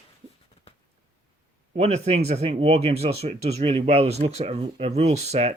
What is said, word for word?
one of the things I think Wargames Illustrated does really well is looks at a, a rule set